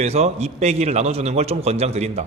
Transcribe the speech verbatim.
그래서 이 빼기를 나눠주는 걸 좀 권장드린다.